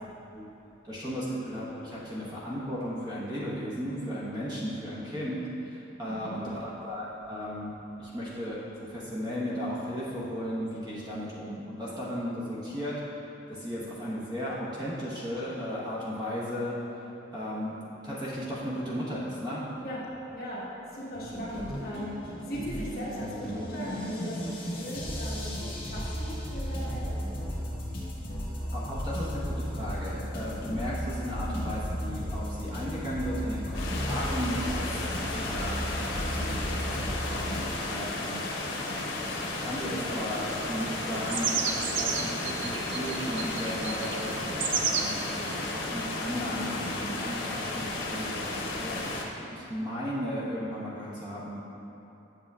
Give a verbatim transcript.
Das schon, was du gesagt hast, ich habe hier 'ne Verantwortung für ein Lebewesen, für einen Menschen, für ein Kind, äh, und da da ähm, ich möchte professionell mir da auch Hilfe holen, wie gehe ich damit um? Und was darin resultiert, dass sie jetzt auf eine sehr authentische, äh, Art und Weise, ähm, tatsächlich doch 'ne gute Mutter ist, ne? Ja, ja, super spannend. Ähm, sieht sie sich selbst als gute Mutter? Kann sie das definieren? Ähm, passt sie für ihre Eltern? Auch auch das ist 'ne gute Frage. Äh, du merkst es in der Art und Weise, wie auf sie eingegangen wird in den Kommentaren, kann dir das aber noch nicht sagen, ich meine, irgendwann mal gehört zu haben